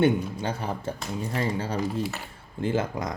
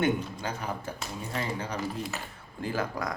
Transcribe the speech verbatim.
หนึ่งนะครับจัดตรงนี้ให้นะครับพี่วันนี้หลากหลาย